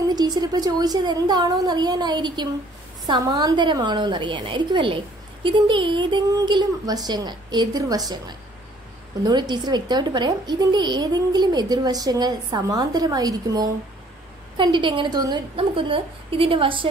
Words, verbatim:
എന്ന് ടീച്ചർ ഇപ്പൊ ചോദിച്ചത് എന്താണോന്ന് അറിയാനായിരിക്കും, സമാന്തരമാണോ എന്നറിയാനായിരിക്കും അല്ലേ. ഇതിന്റെ ഏതെങ്കിലും വശങ്ങൾ, എതിർവശങ്ങൾ, ഒന്നുകൂടി ടീച്ചർ വ്യക്തമായിട്ട് പറയാം, ഇതിന്റെ ഏതെങ്കിലും എതിർവശങ്ങൾ സമാന്തരമായിരിക്കുമോ? കണ്ടിട്ട് എങ്ങനെ തോന്നുന്നു? നമുക്കൊന്ന് ഇതിന്റെ വശ